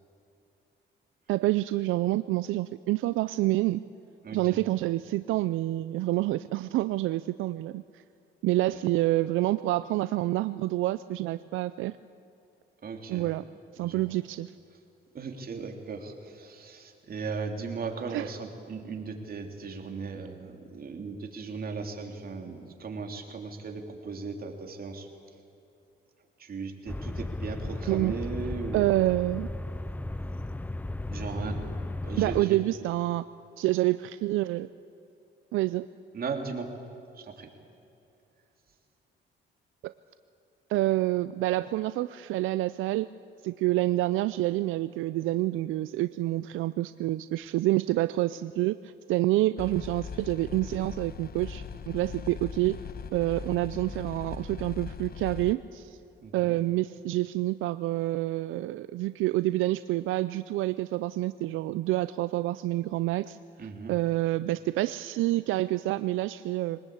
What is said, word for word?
Ah pas du tout, je viens vraiment de commencer, j'en fais une fois par semaine. J'en ai fait OK. quand j'avais sept ans, mais vraiment j'en ai fait un temps quand j'avais sept ans, mais là mais là c'est, heu, vraiment pour apprendre à faire un arbre droit, ce que je n'arrive pas à faire. OK. Donc voilà, c'est un peu Je l'objectif. OK, d'accord. Et euh, dis-moi à quoi elle ressemble une, une de tes, de tes journées, euh, une de tes journées à la salle. Enfin, comment, est-ce- comment est-ce qu'elle est composée ta, ta séance? Tu, t'es, tout est bien Donc, programmé ou heu, genre hein, bah, je, au début, c'était je... un j'ai j'avais pris, heu vas-y. Non, dis-moi, je t'en prie. Heu, bah, la première fois que je suis allée à la salle, c'est que l'année dernière, j'y allais, mais avec, heu, des amis, donc heu, c'est eux qui me montraient un peu ce que ce que je faisais, mais j'étais pas trop assidue. Cette année, quand je me suis inscrite, j'avais une séance avec une coach, donc là, c'était OK, heu, on a besoin de faire un un truc un peu plus carré, Ok. heu, mais c j'ai fini par, heu, vu qu'au début d'année, je pouvais pas du tout aller quatre fois par semaine, c'était genre deux à trois fois par semaine grand max, Mhm. heu, bah, c'était pas si carré que ça, mais là, je fais, heu